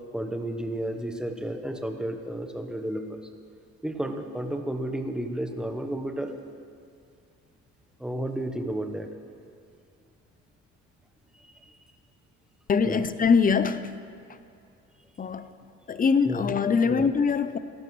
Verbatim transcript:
quantum engineers, researchers, and software uh, software developers. Will quantum, quantum computing replace normal computer? Uh, what do you think about that? I will explain here. Uh, in uh, relevant to your